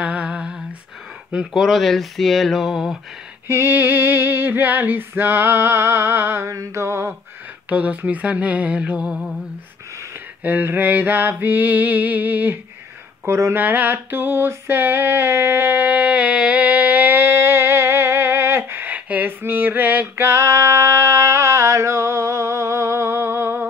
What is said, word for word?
Un coro del cielo y realizando todos mis anhelos. El rey David coronará tu ser, es mi regalo.